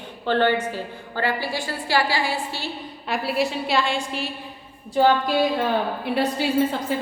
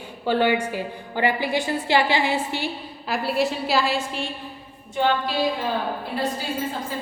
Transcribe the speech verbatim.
Colloids के। और applications क्या क्या है इसकी, एप्लीकेशन क्या है इसकी, जो आपके इंडस्ट्रीज में सबसे